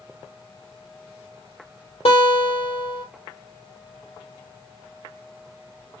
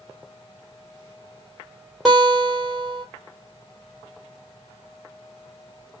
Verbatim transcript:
(no speech)